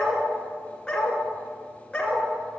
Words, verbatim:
(no speech)